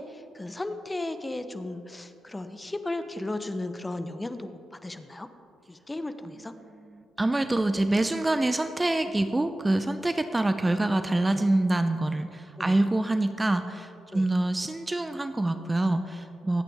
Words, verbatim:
그 선택에 좀 그런 힙을 길러주는 그런 영향도 받으셨나요? 이 게임을 통해서? 아무래도 이제 매 순간이 선택이고 그 선택에 따라 결과가 달라진다는 거를 네. 알고 하니까 좀 네. 더 신중한 것 같고요. 뭐